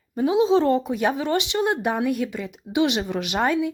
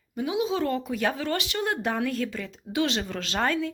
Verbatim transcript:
Минулого року я вирощувала даний гібрид, дуже врожайний,